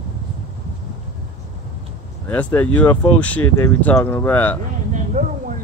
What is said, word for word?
That's that U F O shit they be talking about. Yeah, and that little one